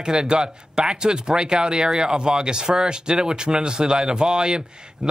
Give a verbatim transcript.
It had got back to its breakout area of August first, did it with tremendously lighter volume.